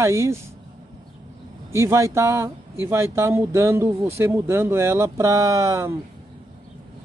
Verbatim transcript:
raiz e vai estar tá, e vai tá mudando, você mudando ela para